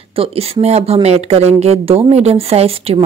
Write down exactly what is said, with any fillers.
तो इसमें अब हम ऐड करेंगे दो मीडियम साइज टमाटर।